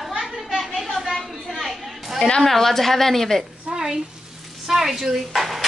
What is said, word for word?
I want to maybe I'll vacuum tonight. Uh, and I'm not allowed to have any of it. Sorry. Sorry, Julie.